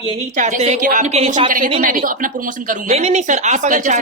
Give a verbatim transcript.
यही चाहते हैं कि आपके हिसाब से, मैं भी तो अपना प्रमोशन करूंगा। नहीं नहीं सर, आप अगर